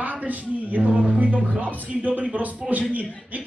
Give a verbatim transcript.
páteční, je to o takovým tom chlapským dobrým rozpoložení.